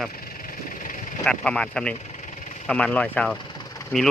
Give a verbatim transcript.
ครับตัดประมาณสำนี้ประมาณร้อยเซา